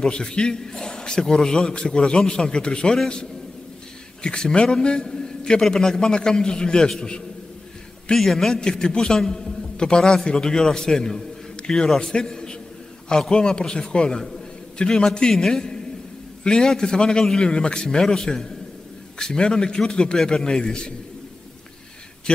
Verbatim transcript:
προσευχή, ξεκουραζόντουσαν δύο-τρεις ώρες και ξημέρωνε και έπρεπε να πάνε να κάνουν τις δουλειές τους. Πήγαιναν και χτυπούσαν το παράθυρο του Γιώργου Αρσένιου και ο Γιώργος Αρσένιος ακόμα προσευχόταν και λέει, μα τι είναι? Λέει, άτε θα πάνε να κάνουν δουλειές. Λέει, μα ξημέρωσε. Ξημέρωνε και ούτε το έπαιρνε είδηση.